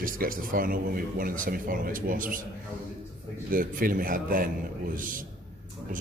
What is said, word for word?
Just to get to the final, when we won in the semi-final against Wasps, the feeling we had then was was